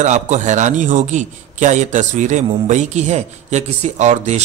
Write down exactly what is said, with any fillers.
आपको हैरानी होगी, क्या ये तस्वीरें मुंबई की है या किसी और देश